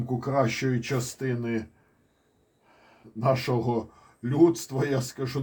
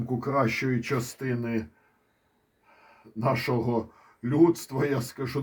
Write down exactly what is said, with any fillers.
кращої частини нашого людства, я скажу,